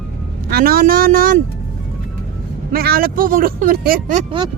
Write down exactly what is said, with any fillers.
อ่ะนอนนอนนอนไม่เอาแล้วปุ๊บมึงดูมันเห็น